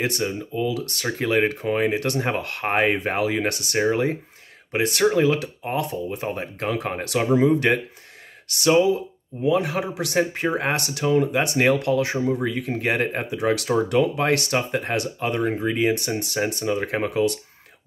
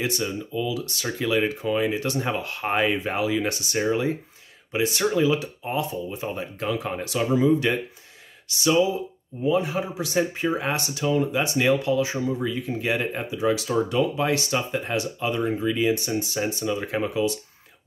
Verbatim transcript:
It's an old circulated coin. It doesn't have a high value necessarily, but it certainly looked awful with all that gunk on it. So I've removed it. So one hundred percent pure acetone, that's nail polish remover. You can get it at the drugstore. Don't buy stuff that has other ingredients and scents and other chemicals.